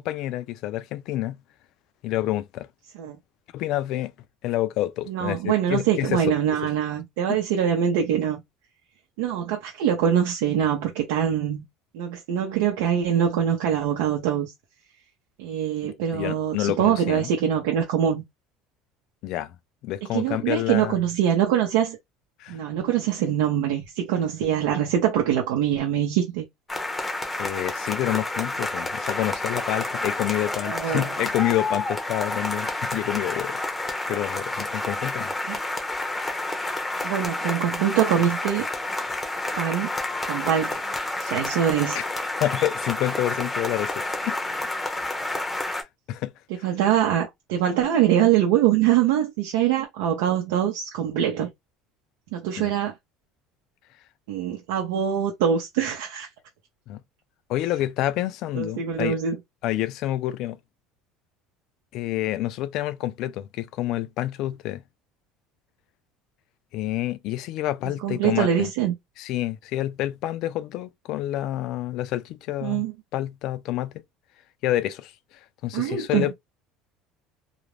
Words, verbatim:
compañera, quizás de Argentina, y le va a preguntar, Sí. ¿qué opinas de el avocado toast? Me va a No, decir, bueno, ¿qué, no es- sé, qué es bueno, eso? ¿Qué es no, eso? no, te va a decir obviamente que no. No, capaz que lo conoce, no, porque tan, no, no creo que alguien no conozca el avocado toast. Eh, Yo Pero no lo supongo que te va a conocía. decir que no, que no es común. Ya, ¿ves Es que cómo no, no cambian es que no la...? conocía, no conocías, no, no conocías el nombre, sí conocías la receta porque lo comía, me dijiste. Eh, sí, pero no siempre, po. O sea, conocía la palta, he comido palta, Ah, bueno. he comido pan tostado también, y he comido huevo. Pero en, en conjunto no. Bueno, pero en conjunto comiste pan con palta. O sea, eso es. cincuenta por ciento de la receta. Te faltaba, te faltaba agregarle el huevo nada más y ya era avocado toast completo. Lo tuyo Ya, era mm, avo toast. ¿no? Oye, lo que estaba Todo pensando, cincuenta por a- ciento. ayer se me ocurrió, eh, nosotros tenemos el completo, que es como el pancho de ustedes. Eh, y ese lleva ¿El palta y completo le tomate. dicen? Sí, sí, el, el pan de hot dog con la, la salchicha, Mm. palta, tomate y aderezos. Entonces, si Ay, eso pero le...